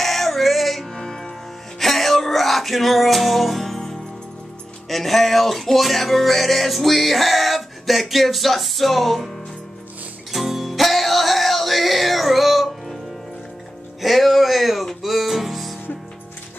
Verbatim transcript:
Mary. Hail rock and roll, and hail whatever it is we have that gives us soul. Hail, hail the hero, hail, hail the blues.